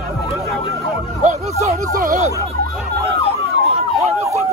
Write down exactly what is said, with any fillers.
Hey, what's up? What's up? Hey.